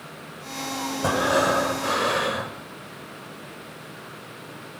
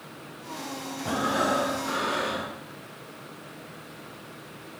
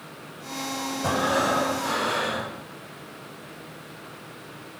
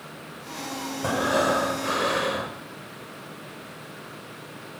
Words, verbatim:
(no speech)